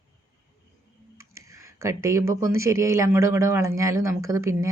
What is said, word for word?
cut ചെയ്യുമ്പോൾ ഇപ്പോൾ ഒന്നും ശരിയായില്ല, അങ്ങോട്ടും ഇങ്ങോട്ടും വളഞ്ഞാലും നമുക്കത് പിന്നെ